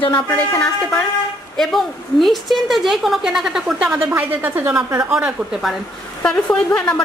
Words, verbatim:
যেন আপনারা এখানে আসতে পারেন এবং নিশ্চিন্তে যে কোনো কেনাকাটা করতে আমাদের ভাইদের কাছে যেন আপনারা অর্ডার করতে পারেন। তো আমি ফরিদ ভাইয়ের নাম্বার